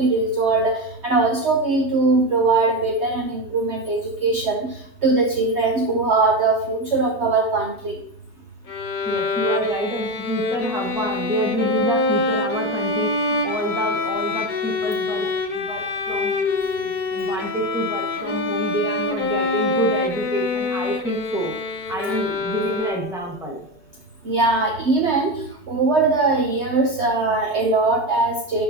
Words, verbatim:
be resolved, and also we to provide better and improvement education to the children who are the future of our country. Yes, you are right. The future, have, uh, they, this is the future our country. All the all the people's work work from wanted to work from home. They are not getting good education. I think so. I am giving an example. Yeah, even over the years, uh, a lot has changed